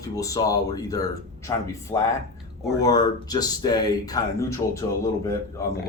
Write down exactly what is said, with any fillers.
people saw were either trying to be flat or just stay kind of neutral to a little bit on the